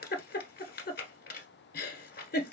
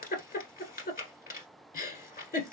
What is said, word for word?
(no speech)